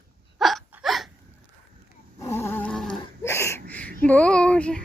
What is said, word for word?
Боже.